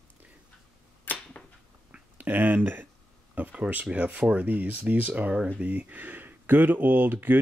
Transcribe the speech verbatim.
And of course we have four of these. These are the good old good